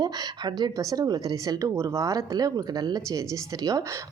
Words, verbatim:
Hundred percent உங்களுக்கு result ஒரு வாரத்தில் உங்களுக்கு நல்ல சேஞ்சஸ் தெரியும்.